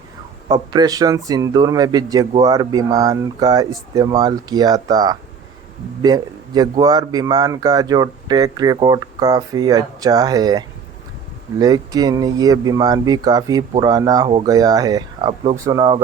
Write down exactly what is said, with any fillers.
Operation सिंदूर में भी Jaguar विमान का इस्तेमाल किया था। जगुआर विमान का जो ट्रैक रिकॉर्ड काफ़ी अच्छा है, लेकिन ये विमान भी काफ़ी पुराना हो गया है। आप लोग सुना होगा